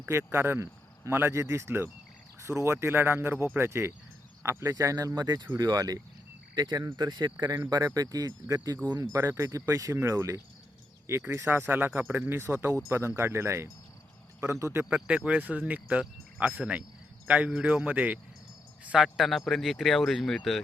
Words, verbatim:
एक कारण मला जे दिसलं, सुरुवातीला डांगर भोपळ्याचे आपल्या चॅनलमध्येच व्हिडिओ आले, त्याच्यानंतर शेतकऱ्यांनी बऱ्यापैकी गती घेऊन बऱ्यापैकी पैसे मिळवले. एकरी सहा सहा लाखापर्यंत मी स्वतः उत्पादन काढलेलं आहे. परंतु ते प्रत्येक वेळेसच निघतं असं नाही. काही व्हिडिओमध्ये साठ टनापर्यंत एकरी ॲव्हरेज मिळतं.